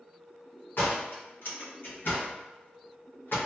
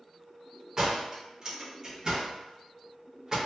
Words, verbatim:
(no speech)